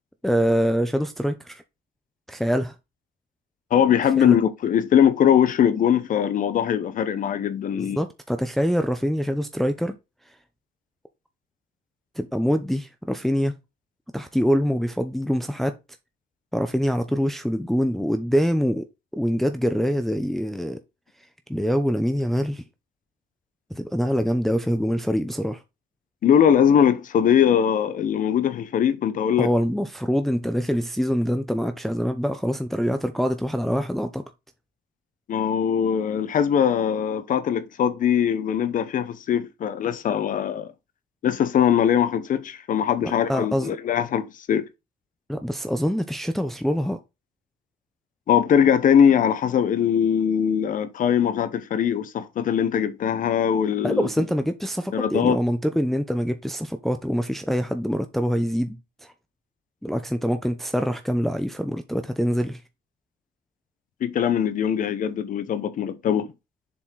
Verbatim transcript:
آه شادو سترايكر. تخيلها. هو بيحب تخيل. انه يستلم الكرة ووشه للجون، فالموضوع هيبقى فارق معاه جدا. بالظبط، فتخيل رافينيا شادو سترايكر. تبقى مود دي رافينيا، وتحتيه اولمو بيفضي له مساحات. فرافينيا على طول وشه للجون، وقدامه وينجات جراية زي آه، لياو ولامين يامال. هتبقى نقلة جامدة أوي في هجوم الفريق بصراحة. لولا الأزمة الاقتصادية اللي موجودة في الفريق كنت أقول هو لك. المفروض انت داخل السيزون ده انت معكش ازمات بقى، خلاص انت رجعت لقاعدة واحد على واحد اعتقد. ما هو الحسبة بتاعة الاقتصاد دي بنبدأ فيها في الصيف لسه ما لسه السنة المالية ما خلصتش، فمحدش لا عارف أز... اللي هيحصل في الصيف. لا بس اظن في الشتاء وصلوا لها. ما هو بترجع تاني على حسب القائمة بتاعة الفريق والصفقات اللي انت جبتها ايوه بس انت ما جبتش الصفقات، يعني هو والإيرادات. منطقي ان انت ما جبتش الصفقات ومفيش اي حد مرتبه هيزيد. بالعكس انت ممكن تسرح كام لعيب فالمرتبات هتنزل. في كلام إن ديونج هيجدد ويظبط مرتبه.